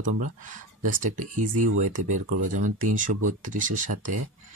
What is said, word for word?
তোমরা জাস্ট একটা ইজি ওয়েতে বের করবে যেমন তিনশো বত্রিশ এর সাথে